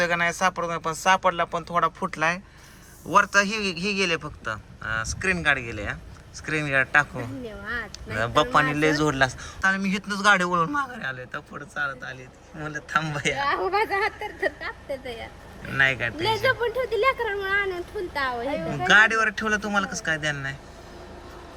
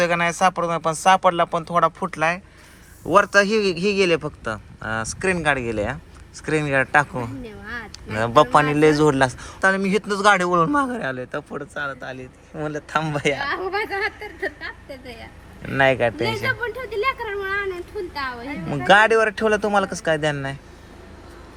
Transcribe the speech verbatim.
का नाही सापडत नाही, पण सापडला पण थोडा फुटलाय. वरचा ही ही गेले फक्त स्क्रीन गार्ड गेले. स्क्रीन गार्ड टाकू बाप्पानी लय जोडला. आणि मी इथनच गाडी वळून मागे आलोय तर पुढे चालत आली. म्हणलं थांबा नाही काय टेन्शन. गाडीवर ठेवलं तुम्हाला कसं काय ध्यान नाही.